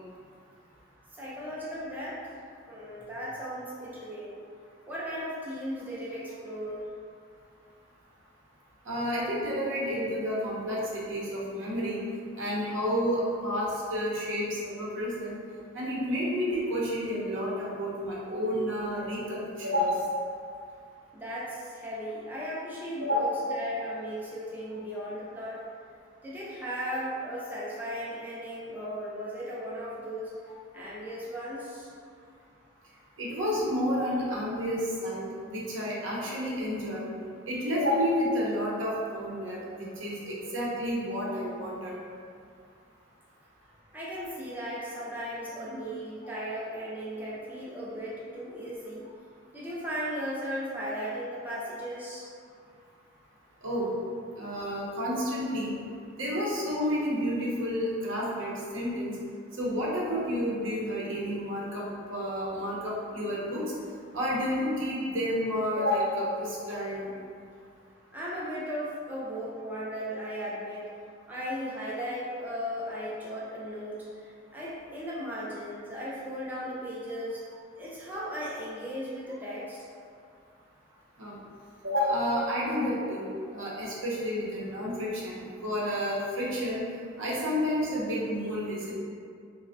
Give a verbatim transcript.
Psychological depth? Hmm, that sounds intriguing. What kind of themes did it explore? Uh, I think they went into the complexities of memory and how past uh, shapes our present, and it made me to question a lot about my own uh, recollections. That's heavy. I appreciate books that uh, makes you think beyond the plot. Did it have a satisfying ending or was it a one of those ambiguous ones? It was more on the ambitious side, which I actually enjoyed. It left me with a lot of ponder, which is exactly what I wanted. I can see that sometimes a neat, tied up ending can feel a bit too easy. Did you find yourself highlighting the passages? Oh, uh, constantly. There were so many beautiful crafted sentences. So, what about you? Do you have any markup, uh, markup your books, or do you keep them uh, like a pristine? I'm a bit of a book wonder, I admit. I highlight, uh, I jot a note. I in the margins, I fold down the pages. It's how I engage with the text. Uh, uh, I do that too, uh, especially with the non-fiction. For uh, friction, I sometimes a bit more lazy.